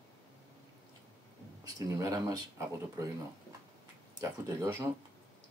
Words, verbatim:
στην ημέρα μας από το πρωινό. Και αφού τελειώσω